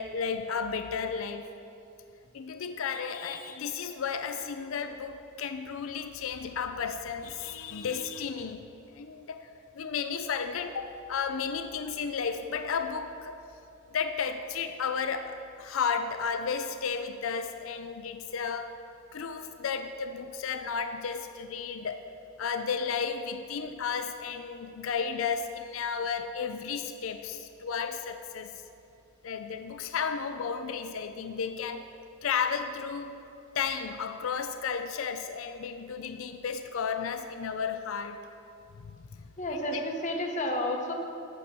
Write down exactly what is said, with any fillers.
like a better life into the courage. Uh, this is why a single book can truly change a person's destiny. And we many forget uh, many things in life, but a book that touched our heart always stay with us, and it's a proof that the books are not just read, uh, they live within us and guide us in our every steps towards success. Like that, books have no boundaries. I think they can travel through time, across cultures, and into the deepest corners in our heart. Yes, And as we that, said, is uh, also